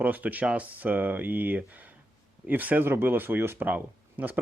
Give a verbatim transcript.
просто час і, і все зробило свою справу. Насправді,